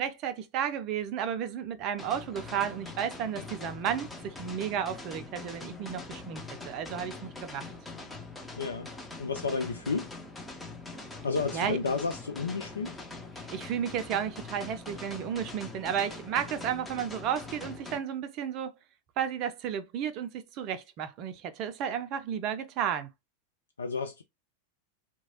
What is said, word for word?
rechtzeitig da gewesen, aber wir sind mit einem Auto gefahren und ich weiß dann, dass dieser Mann sich mega aufgeregt hätte, wenn ich mich noch geschminkt hätte. Also habe ich es nicht gemacht. Ja. Und was war dein Gefühl? Also als ja, du da saßt, so ungeschminkt? Ich fühle mich jetzt ja auch nicht total hässlich, wenn ich ungeschminkt bin, aber ich mag das einfach, wenn man so rausgeht und sich dann so ein bisschen so quasi das zelebriert und sich zurecht macht. Und ich hätte es halt einfach lieber getan. Also hast du